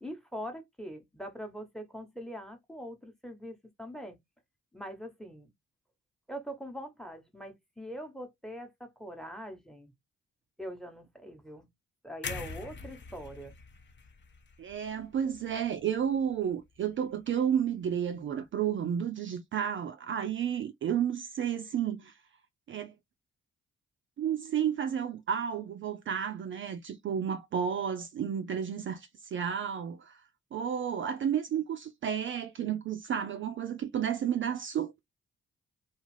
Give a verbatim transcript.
E fora que dá para você conciliar com outros serviços também. Mas assim, eu tô com vontade, mas se eu vou ter essa coragem, eu já não sei, viu? Aí é outra história. É, pois é, eu eu tô que eu migrei agora para o ramo do digital, aí eu não sei assim, é, pensei em fazer al- algo voltado, né, tipo uma pós em inteligência artificial, ou até mesmo um curso técnico, sabe, alguma coisa que pudesse me dar